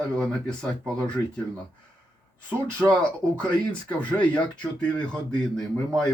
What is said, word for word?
написати положительно. Суджа українська вже як чотири години. Ми маємо